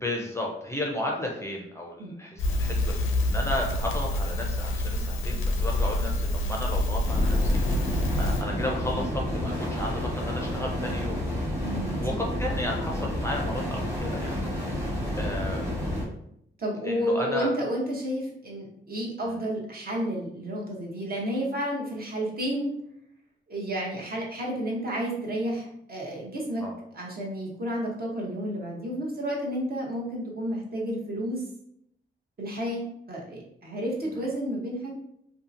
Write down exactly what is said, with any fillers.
بالضبط، هي المعادلة فين أو إمم. الحس الحسبة فين؟ إن أنا هاضغط على نفسي عشان الساعتين، بس بارجع أقول لنفسي طب ما أنا لو ضغطت على نفسي أنا أنا كده باخلّص طاقتي ما أنا مش عندي طاقة إن أنا أشتغل تاني يوم، وقد كان يعني حصلت معايا مرات قبل كده يعني. آآ طب و إنه أنا وأنت وأنت شايف إن إيه أفضل حل لنقطة زي دي؟ لأن هي فعلًا في الحالتين يعني حال حالة إن أنت عايز تريّح آآ جسمك آه، عشان يكون عندك طاقة لليوم اللي بعديه، وفي نفس الوقت إن أنت ممكن تكون محتاج الفلوس في الحياة، ف عرفت إمم. توازن ما بين حاجة؟